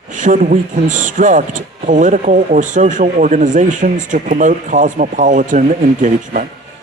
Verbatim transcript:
Should we construct political or social organizations to promote cosmopolitan engagement?